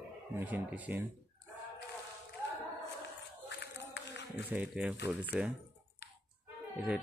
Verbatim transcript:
Machine টেশিন এই সাইডে পড়েছে। এই সাইড